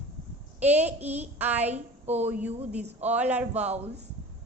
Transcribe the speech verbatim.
A, E, I, O, U, these all are vowels.